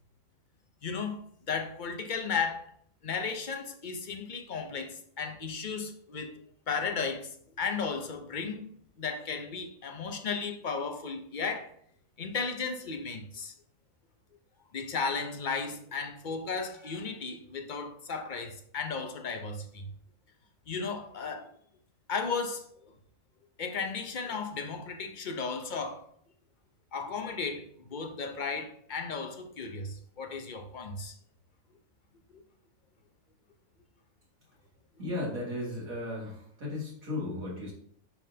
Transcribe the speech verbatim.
You know that political na- narrations is simply complex and issues with paradox and also bring that can be emotionally powerful yet intelligence remains. The challenge lies and focused unity without surprise and also diversity. You know, uh, I was a condition of democratic should also accommodate both the pride and also curious. What is your points? Yeah, that is uh, that is true. What you